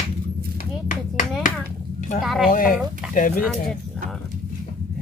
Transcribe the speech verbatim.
Iki dadine karek telu tak